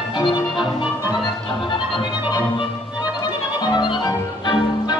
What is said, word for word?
(no speech)